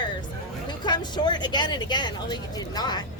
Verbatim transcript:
Who comes short again and again, although you did not.